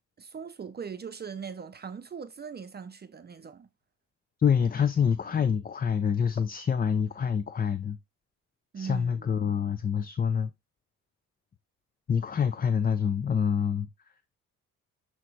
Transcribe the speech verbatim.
松鼠桂鱼就是那种糖醋滋淋上去的那种。对，它是一块一块的，就是切完一块一块的，像那嗯，个怎么说呢，一块一块的那种，嗯、